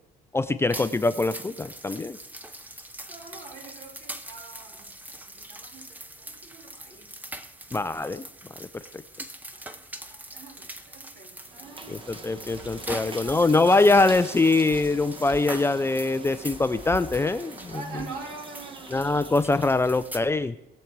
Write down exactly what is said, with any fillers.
O si quieres continuar con la fruta, también. Vale, vale, perfecto. Piénsate, piénsate algo. No, no vayas a decir un país allá de, de cinco habitantes, ¿eh? Nada, cosas raras locas ahí.